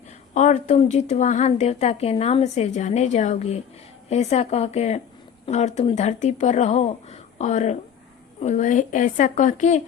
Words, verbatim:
और तुम जितवाहन देवता के नाम से जाने जाओगे। ऐसा कह के और तुम धरती पर रहो और वही ऐसा कह के